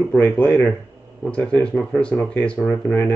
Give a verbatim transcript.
break later once I finish my personal case we're ripping right now.